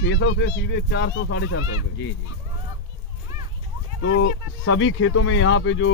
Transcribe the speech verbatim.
छह सौ से सीधे चार सौ साढ़े चार सौ रुपये। जी जी। तो सभी खेतों में यहाँ पे जो